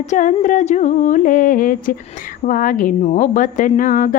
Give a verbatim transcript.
ચંદ્ર ઝૂલે છે. વાગે નોબતના